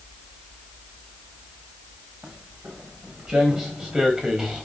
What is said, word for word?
Jen's staircase.